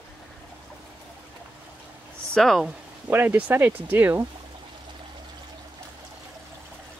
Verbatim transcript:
So what I decided to do